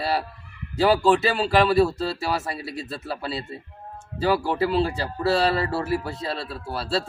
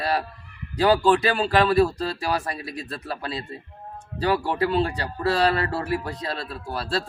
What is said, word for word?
जेव्हा कवठेमंकाळमध्ये होतं तेव्हा सांगितलं की जतला पाणी येतं, जेव्हा कवठेमंकाळच्या पुढं आलं डोरली पशी आलं तर तेव्हा जत